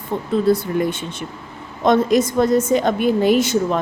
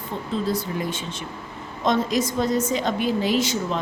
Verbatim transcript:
to this relationship, और इस वजह से अब ये नई शुरुआत